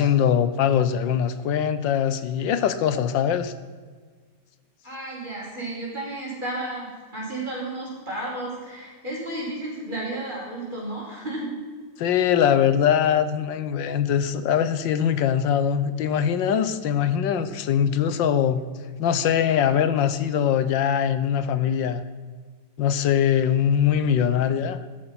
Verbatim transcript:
haciendo pagos de algunas cuentas y esas cosas, ¿sabes? Ay, ya sé, yo también estaba haciendo algunos pagos. Es muy difícil la vida de adulto, ¿no? Sí, la verdad, no inventes. A veces sí es muy cansado. ¿Te imaginas? ¿Te imaginas incluso, no sé, haber nacido ya en una familia, no sé, muy millonaria?